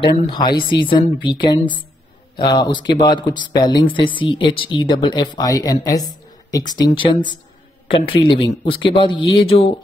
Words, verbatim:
Garden, high season, weekends, उसके बाद कुछ स्पेलिंग्स थे C H E double F I N S, extinctions, country living. उसके बाद ये जो